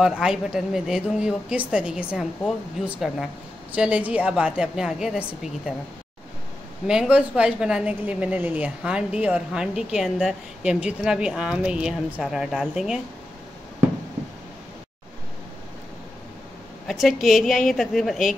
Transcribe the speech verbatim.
और आई बटन में दे दूँगी वो किस तरीके से हमको यूज़ करना है। चले जी अब आते हैं अपने आगे रेसिपी की तरफ। मैंगो स्क्वैश बनाने के लिए मैंने ले लिया हांडी और हांडी के अंदर ये हम जितना भी आम है ये हम सारा डाल देंगे। अच्छा, केरियाँ ये तकरीबन एक